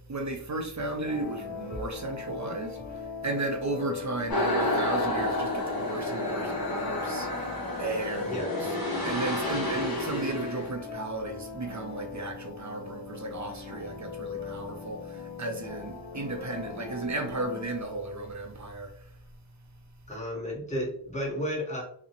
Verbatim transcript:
when they first founded it, it was more centralized, and then over time, over a thousand years, it just gets worse and worse and worse. And, yes. and then some, and some of the individual principalities become like the actual power brokers, like Austria gets really powerful as an independent, like as an empire within the Holy Roman Empire. Um, the, but what, uh,